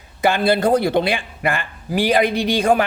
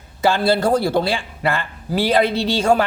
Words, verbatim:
การเงินเขาก็อยู่ตรงเนี้ยนะฮะมีอะไรดีๆเข้ามา